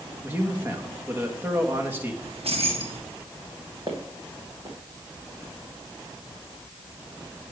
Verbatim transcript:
what you have found with a thorough honesty.